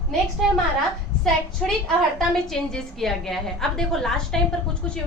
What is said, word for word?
Next है हमारा शैक्षणिक अर्हता में चेंजेस किया गया है। अब देखो लास्ट टाइम पर कुछ कुछ